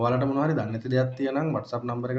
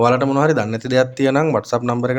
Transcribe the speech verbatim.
ඔයාලට මොනවා හරි දන්නේ නැති දෙයක් තියෙනවා නම් WhatsApp නම්බර්